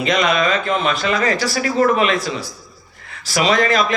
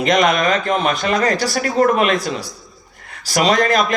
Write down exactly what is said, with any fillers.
मुंग्या लागाव्या किंवा माशा लागाव्या याच्यासाठी गोड बोलायचं नसतं. समाज आणि आपल्या